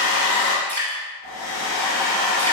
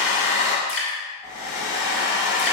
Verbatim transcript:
(no speech)